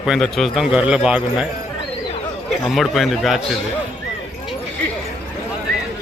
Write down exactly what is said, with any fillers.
పోయిందో చూద్దాం. గొర్రెలు బాగున్నాయి, అమ్ముడు పోయింది బ్యాచ్ ఇది.